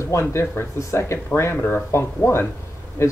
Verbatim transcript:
one difference. The second parameter of func one